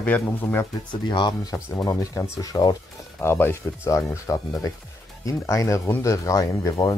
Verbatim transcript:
werden, umso mehr Blitze die haben. Ich habe es immer noch nicht ganz geschaut, aber ich würde sagen, wir starten direkt in eine Runde rein. Wir wollen